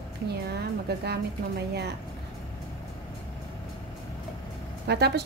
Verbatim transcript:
niya magagamit mamaya. Matapos